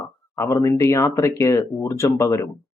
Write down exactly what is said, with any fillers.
അവർ നിന്റെ യാത്രയ്ക്ക് ഊർജം പകരും.